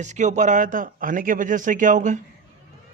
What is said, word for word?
इसके ऊपर आया था, आने की वजह से क्या हो गया,